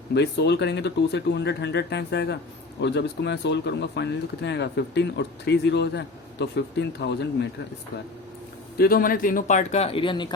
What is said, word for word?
भाई सोल्व करेंगे तो टू से टू हंड्रेड हंड्रेड टाइम्स आएगा, और जब इसको मैं सोल्व करूँगा फाइनली तो कितना आएगा फिफ्टीन, और थ्री जीरो होता है तो फिफ्टीन थाउजेंड मीटर स्क्वायर। तो ये तो हमारे तीनों पार्ट का एरिया निकाल